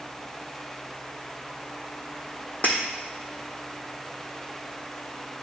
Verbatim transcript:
(no speech)